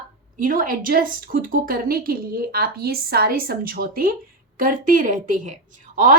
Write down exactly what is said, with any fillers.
You know adjust खुद को करने के लिए आप ये सारे समझौते करते रहते हैं। और